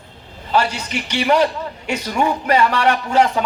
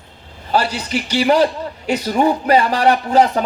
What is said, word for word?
और जिसकी कीमत इस रूप में हमारा पूरा समाज